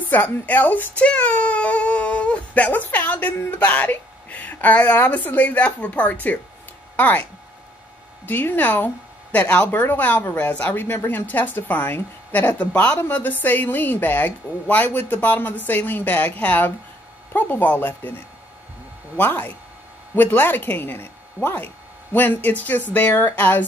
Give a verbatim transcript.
something else too that was found in the body. All right, I'm going to leave that for part two. All right. Do you know that Alberto Alvarez, I remember him testifying that at the bottom of the saline bag, why would the bottom of the saline bag have propofol left in it? Why? With lidocaine in it. Why? When it's just there as